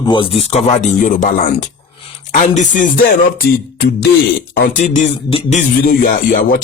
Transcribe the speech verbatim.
was discovered in Yoruba land. And since then up to today, until this this video you are you are watching.